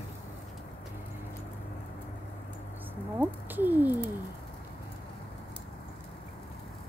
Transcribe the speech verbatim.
Smoky.